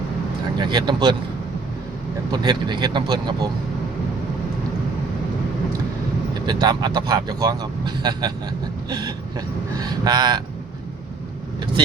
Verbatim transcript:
อยากเฮ็ดน้ำเพลินอยากเพิ่นเฮ็ดก็อยากเฮ็ดน้ำเพลินครับผมเฮ็ดเป็นตามอัตภาพเจ้าของครับ